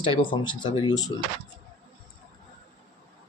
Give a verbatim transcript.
type of functions are very useful.